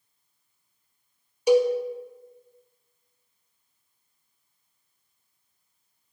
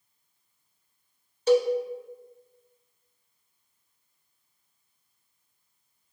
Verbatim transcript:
(no speech)